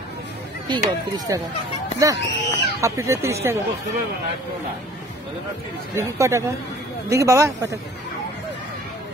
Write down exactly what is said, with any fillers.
কি কম ত্রিশ টাকা না হাফ লিটার ত্রিশ টাকা দেখি কয় টাকা দেখি বাবা কয় টাকা